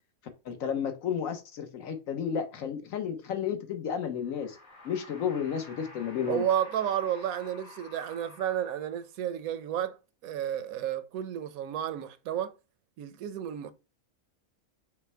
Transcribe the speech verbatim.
فانت لما تكون مؤثر في الحته دي، لا خلي خلي خلي انت تدي امل للناس، مش تضر الناس وتفتن ما بينهم. هو طبعا والله انا نفسي ده، انا فعلا انا نفسي يجي وقت كل مصنعي المحتوى يلتزموا الم...